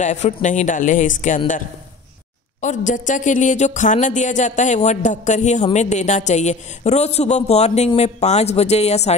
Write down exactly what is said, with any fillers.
Dry fruit नहीं डाले हैं इसके अंदर। और जच्चा के लिए जो खाना दिया जाता है वह ढककर ही हमें देना चाहिए। रोज सुबह मॉर्निंग में पाँच बजे या